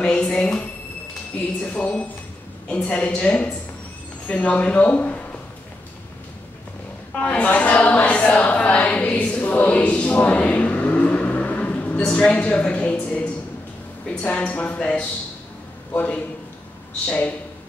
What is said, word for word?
Amazing, beautiful, intelligent, phenomenal. I tell myself I am beautiful each morning. The stranger vacated, returned to my flesh, body, shape,